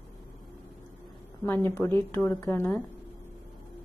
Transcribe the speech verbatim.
മഞ്ഞൾപ്പൊടി ഇട്ട് കൊടുക്കുകയാണ്.